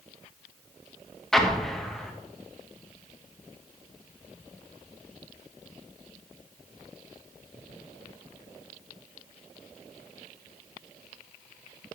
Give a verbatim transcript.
(no speech)